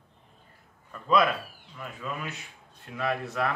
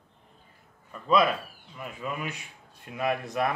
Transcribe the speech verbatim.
Agora, nós vamos finalizar